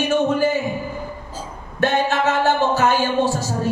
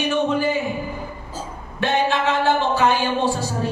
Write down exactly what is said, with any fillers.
hinuhuli. Dahil akala mo kaya mo sa sarili.